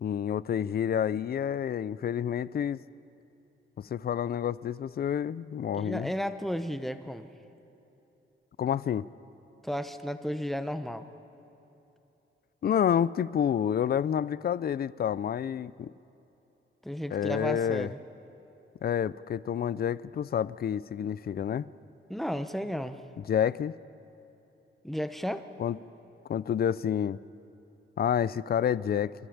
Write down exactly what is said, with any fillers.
Em outra gíria aí, é, infelizmente, você falar um negócio desse, você E morre, na, né? e na tua gíria é como? Como assim? Tu acha que na tua gíria é normal? Não, tipo, eu levo na brincadeira e tal, mas Tem gente que leva a sério. é. É, porque toma Jack, tu sabe o que significa, né? Não, não sei não. Jack, Jack Chan? quando, quando tu diz assim, ah, esse cara é Jack.